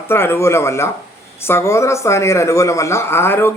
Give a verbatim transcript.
അത്ര അനുകൂലമല്ല. സഹോദര സ്ഥാനീയർ അനുകൂലമല്ല. ആരോഗ്യ